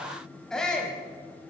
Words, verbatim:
Hey!